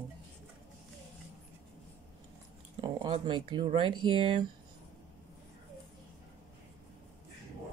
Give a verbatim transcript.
I'll add my glue right here.